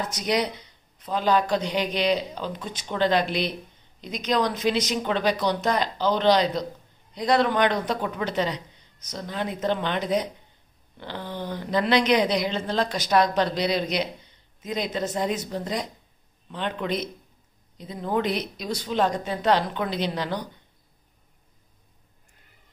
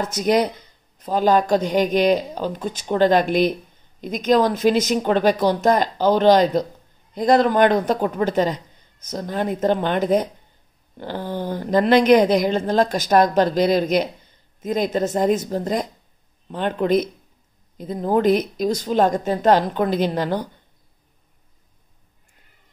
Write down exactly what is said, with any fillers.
ಆರ್ಚ್ಗೆ fall ಹಾಕೋದು ಹೇಗೆ, ಒಂದು ಕುಚ್ಚು ಕೊಡೋದಾಗಲಿ, ಇದಕ್ಕೆ ಒಂದು ಫಿನಿಶಿಂಗ್ ಕೊಡಬೇಕು ಅಂತ ಅವರ ಇದು ಹೇಗಾದರೂ ಮಾಡು ಅಂತ ಕೊಟ್ಬಿಡ್ತಾರೆ. ಸೊ ನಾನು ಈ ಥರ ಮಾಡಿದೆ. ನನ್ನಂಗೆ ಅದೇ ಹೇಳಿದ್ನೆಲ್ಲ ಕಷ್ಟ ಆಗಬಾರ್ದು ಬೇರೆಯವ್ರಿಗೆ. ತೀರಾ ಈ ಥರ ಸ್ಯಾರೀಸ್ ಬಂದರೆ ಮಾಡಿಕೊಡಿ. ಇದನ್ನು ನೋಡಿ ಯೂಸ್ಫುಲ್ ಆಗುತ್ತೆ ಅಂತ ಅಂದ್ಕೊಂಡಿದ್ದೀನಿ ನಾನು.